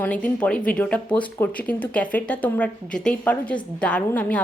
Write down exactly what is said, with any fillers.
অনেকদিন পরেই ভিডিওটা পোস্ট করছি, কিন্তু ক্যাফেটা তোমরা যেতেই পারো, জাস্ট দারুণ। আমি